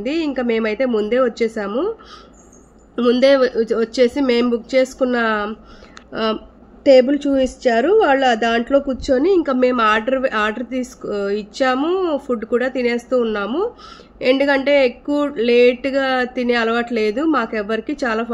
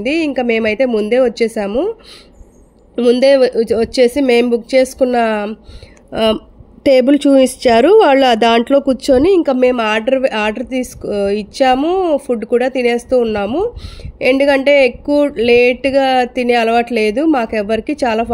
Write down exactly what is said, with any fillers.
ఇంకా మేమైతే ముందే వచ్చేసాము. ముందే వచ్చేసి మేము బుక్ చేసుకున్న టేబుల్ చూపించారు వాళ్ళు, దాంట్లో కూర్చొని ఇంకా మేము ఆర్డర్ ఆర్డర్ తీసుకు ఇచ్చాము. ఫుడ్ కూడా తినేస్తూ ఉన్నాము. ఎందుకంటే ఎక్కువ లేట్గా తినే అలవాటు లేదు మాకెవ్వరికి, చాలా